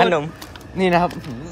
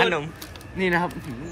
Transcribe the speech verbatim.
ขนมนี่นะครับ